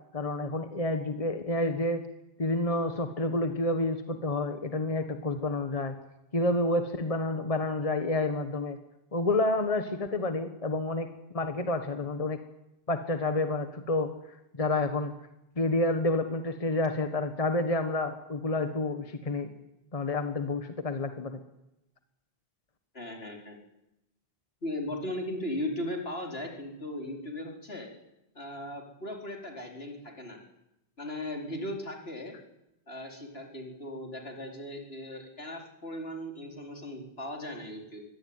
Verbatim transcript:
কারণ এখন এআই যুগে এআই যে বিভিন্ন সফটওয়্যার গুলো কিভাবে ইউজ করতে হয় এটা নিয়ে একটা কোর্স বানানো যায়, কিভাবে ওয়েবসাইট বানানো বানানো যায় এআই এর মাধ্যমে, ওগুলা আমরা শিখাতে পারি। এবং অনেক মার্কেটও আছে এটার মধ্যে, অনেক বাচ্চা চাবে বা ছোট যারা এখন কেরিয়ার ডেভেলপমেন্টের স্টেজে আসে তারা চাবে যে আমরা ওইগুলা একটু শিখে নিই, তাহলে আমাদের ভবিষ্যতে কাজে লাগতে পারে। হ্যাঁ, হ্যাঁ, হ্যাঁ। এ, বর্তমানে কিন্তু ইউটিউবে পাওয়া যায়, কিন্তু ইউটিউবে হচ্ছে আহ পুরোপুরি একটা গাইডলাইন থাকে না। মানে ভিডিও থাকে আহ শিখার, কিন্তু দেখা যায় যে এনাফ পরিমাণ ইনফরমেশন পাওয়া যায় না ইউটিউব।